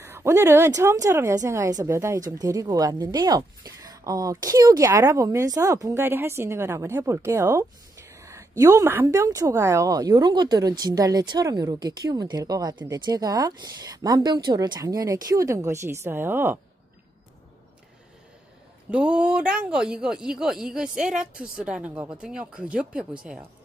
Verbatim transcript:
오늘은 처음처럼 야생화에서 몇 아이 좀 데리고 왔는데요. 어, 키우기 알아보면서 분갈이 할 수 있는 걸 한번 해볼게요. 요 만병초가요, 요런 것들은 진달래처럼 요렇게 키우면 될 것 같은데, 제가 만병초를 작년에 키우던 것이 있어요. 노란 거, 이거, 이거, 이거 세라투스라는 거거든요. 그 옆에 보세요.